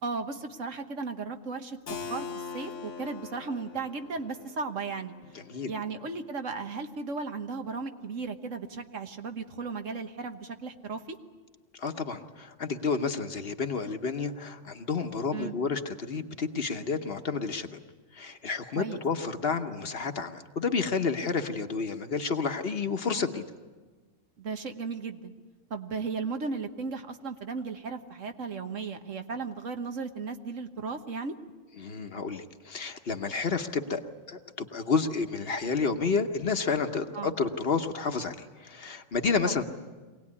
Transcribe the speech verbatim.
آه، بُص بصراحة كده أنا جرّبت ورشة فخار في الصيف وكانت بصراحة ممتعة جدًا بس صعبة يعني. جميل. يعني قُل لي كده بقى، هل في دول عندها برامج كبيرة كده بتشجّع الشباب يدخلوا مجال الحرف بشكل احترافي؟ آه طبعًا، عندِك دول مثلًا زي اليابان وألبانيا عندهم برامج إمم، وورش تدريب بتدّي شهادات معتمدة للشباب. الحكومات كويس. بتوفّر دعم ومساحات عمل، وده بيخلّي الحرف اليدوية مجال شغل حقيقي وفرصة جديدة. ده شيء جميل جدًا. طب هي المدن اللي بتنجح أصلًا في دمج الحرف في حياتها اليومية، هي فعلًا بتغيّر نظرة الناس دي للتراث يعني؟ إمم، هاقول لِك، لمّا الحرف تبدأ تبقى جزء من الحياة اليومية، الناس فعلًا تقد آه. تقدّر التراث وتحافظ عليه. مدينة مثلًا